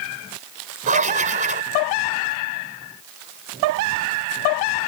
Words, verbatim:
(no speech)